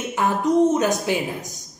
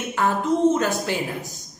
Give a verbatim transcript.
a duras penas